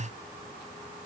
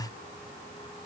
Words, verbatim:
(no speech)